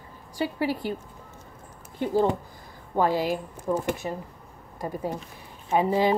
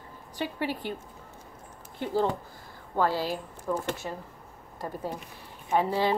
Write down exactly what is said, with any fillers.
It's like pretty cute. Cute little Y A, little fiction type of thing. And then